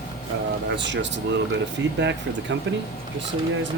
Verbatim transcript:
Uh, that's just a little bit of feedback for the company, just so you guys know.